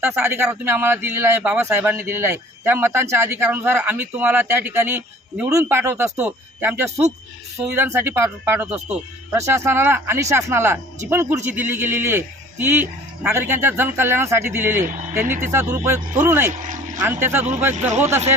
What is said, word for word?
मताचा अधिकार तुम्ही आम्हाला दिलेला आहे, बाबासाहेबांनी दिलेला आहे, त्या मतांच्या अधिकारानुसार आम्ही तुम्हाला त्या ठिकाणी निवडून पाठवत असतो, ते आमच्या सुख सुविधांसाठी पाठ पाठवत असतो। प्रशासनाला आणि शासनाला जी पण खुर्ची दिली गेलेली आहे ती नागरिकांच्या जनकल्याणासाठी दिलेली आहे, त्यांनी त्याचा दुरुपयोग करू नये आणि त्याचा दुरुपयोग जर होत असेल